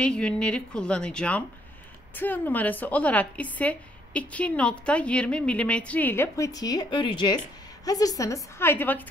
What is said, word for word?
yünleri kullanacağım. Tığ numarası olarak ise iki nokta yirmi milimetre ile patiği öreceğiz. Hazırsanız haydi vakit